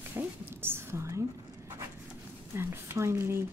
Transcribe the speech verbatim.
Okay, that's fine. And finally,